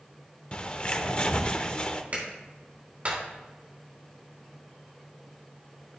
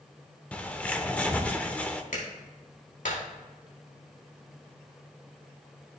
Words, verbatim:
(no speech)